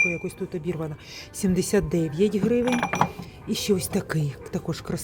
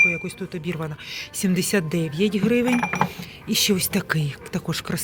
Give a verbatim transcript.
якось тут обірвана, сімдесят дев'ять гривень. І ще ось такий, також красивий.